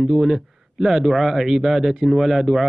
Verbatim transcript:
دونه لا دعاء عبادة ولا دعاء